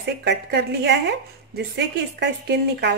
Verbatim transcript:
से कट कर लिया है, जिससे कि इसका स्किन निकाल